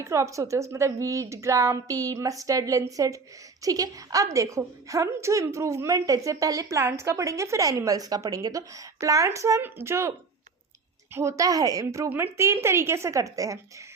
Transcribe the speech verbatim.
Crops होते हैं, मतलब वीट, ग्राम, पी, मस्टर्ड, लिंसेट, ठीक है। अब देखो हम जो इम्प्रूवमेंट है, जैसे पहले प्लांट्स का पढ़ेंगे फिर एनिमल्स का पढ़ेंगे। तो प्लांट्स में हम जो होता है इम्प्रूवमेंट तीन तरीके से करते हैं।